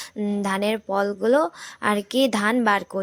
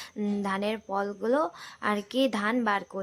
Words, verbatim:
ধানের ফলগুলো আর কি ধান বার করি।